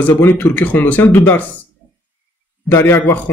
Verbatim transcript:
забони туркӣ хондаасиянд ду дарс дар як вақт